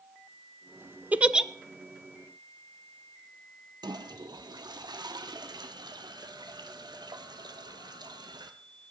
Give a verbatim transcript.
(no speech)